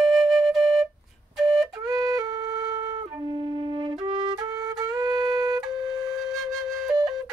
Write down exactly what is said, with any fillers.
(no speech)